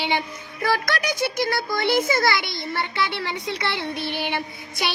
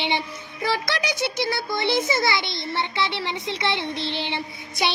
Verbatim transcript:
Road കോട്ട ചുറ്റുന്ന പോലീസുകാരെയും മറക്കാതെ മനസ്സിൽ കരുതിയിടണം.